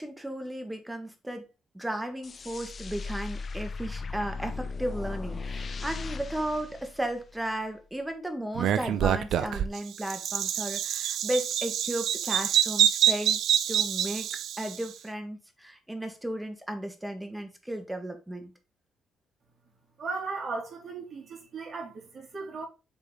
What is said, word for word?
truly becomes the driving force behind effic- uh, effective learning. And without self drive, even the most American Black advanced Duck. online platforms or best equipped classrooms fail to make a difference in a student's understanding and skill development. Well, I also think teachers play a decisive role.